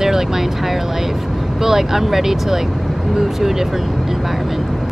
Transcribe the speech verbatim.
there like my entire life, but like I'm ready to like move to a different environment.